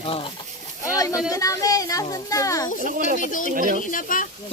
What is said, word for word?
Oh. Ay, mangga namin. Nasaan na? Alam ko na. Kanina pa.